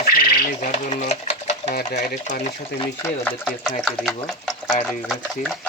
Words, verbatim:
মানে যার জন্য ডাইরেক্ট পানির সাথে মিশিয়ে ওদেরকে খাইতে দিব আয়োডিন ভ্যাকসিন।